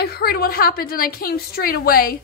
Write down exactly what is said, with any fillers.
I heard what happened and I came straight away.